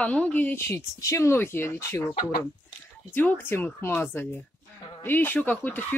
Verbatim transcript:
Ноги лечить. Чем ноги я лечила курам? Дегтем их мазали. И еще какой-то